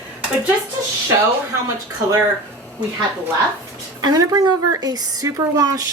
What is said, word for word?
But just to show how much color we had left, I'm going to bring over a Superwash